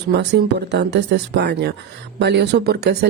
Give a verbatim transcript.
más importantes de España, valioso porque es el